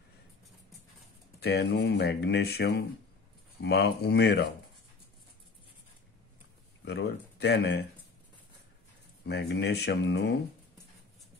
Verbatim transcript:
તેનું મેગ્નેશિયમમાં ઉમેરાવ, બરોબર, તેને મેગ્નેશિયમનું